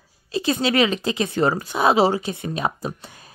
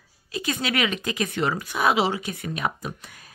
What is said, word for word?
İkisini birlikte kesiyorum. Sağa doğru kesim yaptım.